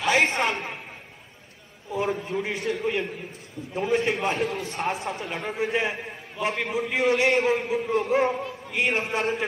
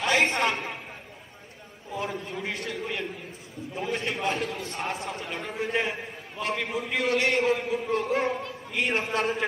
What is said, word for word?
आइसान और जुडिशियल को ये डोमेस्टिक वाले तो साथ साथ लड़ो मिल जाए वो भी बुढ़ी हो गई वो भी बुढ़ हो गो ये रफ्तार